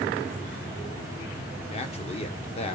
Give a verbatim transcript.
Actually, yeah, that.